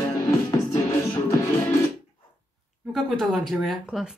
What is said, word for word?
Ну какой талантливый, а? Класс.